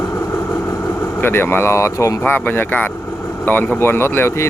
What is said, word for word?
ก็เดี๋ยวมารอชมภาพบรรยากาศตอนขบวนรถเร็วที่